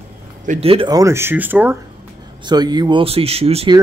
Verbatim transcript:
They did own a shoe store, so you will see shoes here.